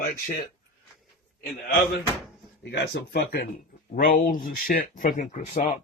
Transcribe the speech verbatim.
like shit in the oven. You got some fucking rolls and shit, fucking croissant